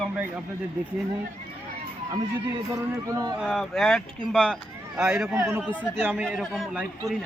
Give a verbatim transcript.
আমরা আপনাদের দেখিয়ে নিই। আমি যদি এই ধরনের কোনো অ্যাড কিংবা এরকম কোনো কিছুতে আমি এরকম লাইভ করি না।